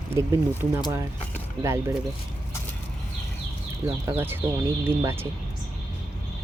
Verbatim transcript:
দেখবেন নতুন আবার ডাল বেরোবে। লঙ্কা গাছে তো অনেক দিন বাঁচে।